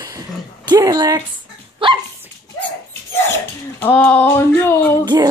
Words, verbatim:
Get it, Lex! Lex! Get it! Get it! Oh no! Get it.